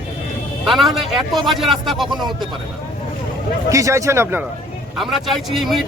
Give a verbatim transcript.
তা না হলে এত বাজে রাস্তা কখনো হতে পারে না। কি চাইছেন আপনারা? আমরা চাইছি ইমিডিয়েট